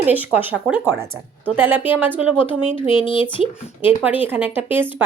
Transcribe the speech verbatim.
বেশ কষা করে করা যাক। তো তেলাপিয়া মাছগুলো প্রথমেই ধুয়ে নিয়েছি। এরপরে এখানে একটা পেস্ট